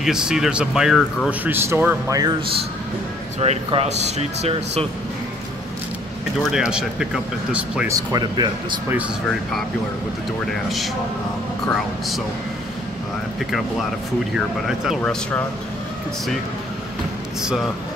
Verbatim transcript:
You can see there's a Meijer grocery store. Meijer's is right across the streets there. So DoorDash I pick up at this place quite a bit. This place is very popular with the DoorDash um, crowd. So uh, I'm picking up a lot of food here. But I thought a restaurant, you can see it's uh,